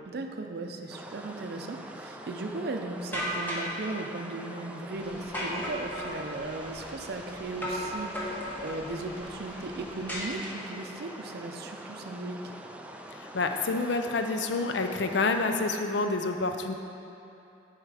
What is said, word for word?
D'accord, ouais, c'est super intéressant. Et du coup, ouais, donc ça crée un peu, on parle de mobiliser l'identité locale au final. Alors, est-ce que ça a créé aussi euh, des opportunités économiques, touristiques, ou ça reste surtout symbolique? Bah, ces nouvelles traditions, elles créent quand même assez souvent des opportunités